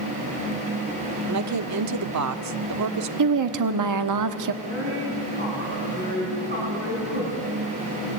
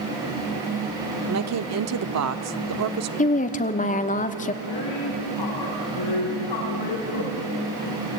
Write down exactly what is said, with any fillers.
When I came into the box, the orchestra... Here we are told by our law of cure...